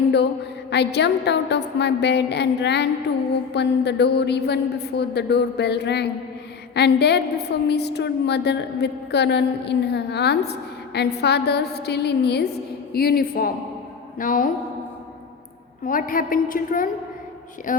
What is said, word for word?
window. I jumped out of my bed and ran to open the door even before the doorbell rang. And there before me stood mother with Karan in her arms and father still in his uniform. Now, what happened, children? Uh,